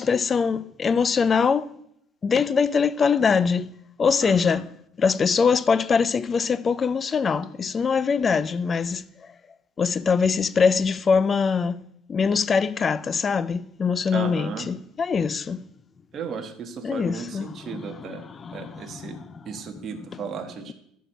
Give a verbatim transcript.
expressão emocional dentro da intelectualidade. Ou seja, para as pessoas pode parecer que você é pouco emocional. Isso não é verdade, mas você talvez se expresse de forma menos caricata, sabe? Emocionalmente. Aham. É isso. Eu acho que isso É faz muito isso. sentido até, é, esse, isso que tu falaste de